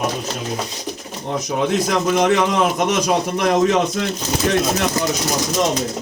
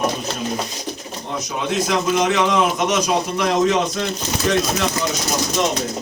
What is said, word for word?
Maşallah. Değilsen bunları yalan arkadaş altında yavuyu alsın. Gel içine karışmasın abi.